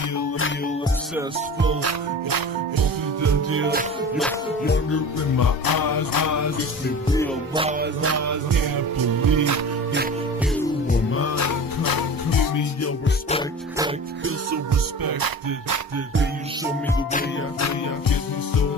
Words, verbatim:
real, real successful. The deal, you're younger in my eyes, eyes makes me realize, I can't believe you, you were mine. Come, come, give me your respect, like feel so respected. The way you show me the way I, way I get me so.